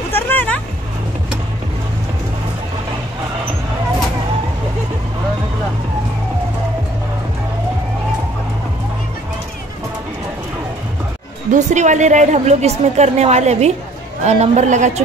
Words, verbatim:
उतरना है ना? दूसरी वाली राइड हम लोग इसमें करने वाले, अभी नंबर लगा चुके